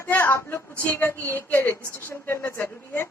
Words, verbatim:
आप लोग पूछिएगा कि ये क्या रजिस्ट्रेशन करना जरूरी है।